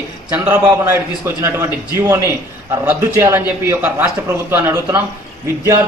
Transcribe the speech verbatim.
చంద్రబాబు నాయుడు తీసుకొచ్చినటువంటి జీవోని రద్దు చేయాలని చెప్పి ఈ యొక్క రాష్ట్ర ప్రభుత్వాన్ని అడుగుతున్నాం. విద్యార్థి